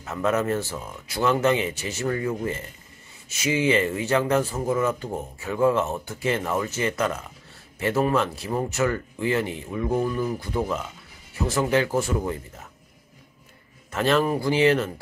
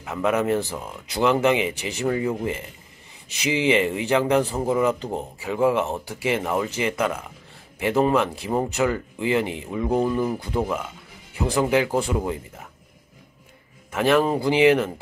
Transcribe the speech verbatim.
반발하면서 중앙당에 재심을 요구해 시의회 의장단 선거를 앞두고 결과가 어떻게 나올지에 따라 배동만, 김홍철 의원이 울고 웃는 구도가 형성될 것으로 보입니다. 단양 군의회는